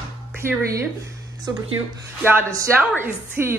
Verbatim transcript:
Period. Super cute. Y'all, the shower is tea.